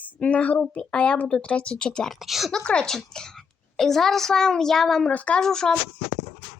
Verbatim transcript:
на групі, а я буду тридцять четвертий. Ну, коротше, зараз вам, я вам розкажу, що